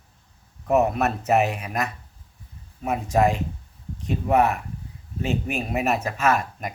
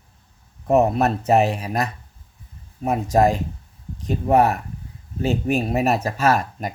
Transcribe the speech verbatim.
ก็มั่นใจเห็นนะมั่นใจคิดว่าเลขวิ่งไม่น่าจะพลาดนะ